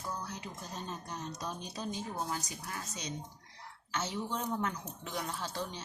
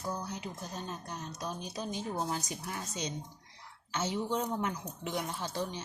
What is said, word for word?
ก็ให้ดูพัฒนาการตอนนี้ต้นนี้อยู่ประมาณสิบห้าเซนอายุก็ประมาณหกเดือนแล้วค่ะต้นนี้